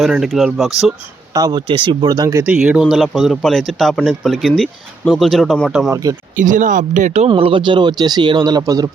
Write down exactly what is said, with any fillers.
రెండు కిలోల box top వచ్చేసి ఇప్పుడు దాకా అయితే ఏడు వందల పది రూపాయలు అయితే టాప్ అనేది పలికింది ములకల చెరువు టమాటా మార్కెట్. ఇది నా అప్డేట్. ములకల చెరువు వచ్చేసి ఏడు వందల పది రూపాయలు